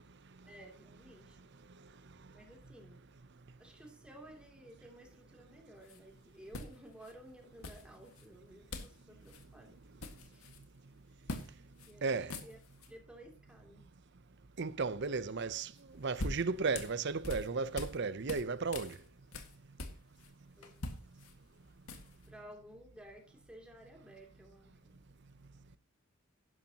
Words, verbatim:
É, realmente. Mas assim, acho que o seu ele tem uma estrutura melhor, né? Eu moro em andar alto, eu estou super preocupada. É. É pela escada. Então, beleza, mas vai fugir do prédio, vai sair do prédio, não vai ficar no prédio. E aí, vai pra onde? Pra algum lugar que seja área aberta, eu acho.